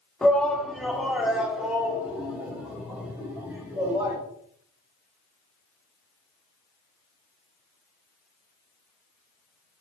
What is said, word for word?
From your heart out flows the life.